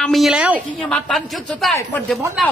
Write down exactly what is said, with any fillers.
มีแล้วที่จะมาตันชุดสุดท้ายคนจะหมดแล้ว